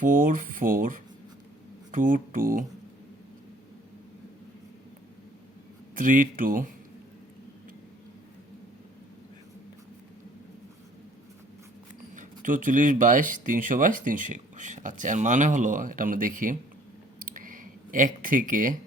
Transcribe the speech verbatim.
four four two two three two চৌচল্লিশ বাইশ তিনশো বাইশ তিনশো একুশ। আচ্ছা, এর মানে হলো এটা আমরা দেখি এক থেকে